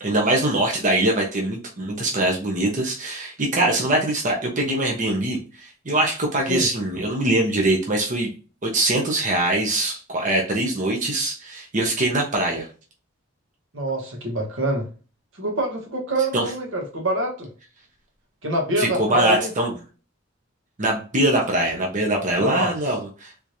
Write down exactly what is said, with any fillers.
Ainda mais no norte da ilha vai ter muito- muitas praias bonitas. E, cara, você não vai acreditar, eu peguei um Airbnb e eu acho que eu paguei Hum. assim, eu não me lembro direito, mas foi oitocentos reais, qu- é, três noites, e eu fiquei na praia. Nossa, que bacana. Ficou, pa- ficou caro Então, não, hein, cara? Ficou barato. Porque na beira da ficou praia barato. ali. Então, na beira da praia, na beira da praia, lá Nossa. não.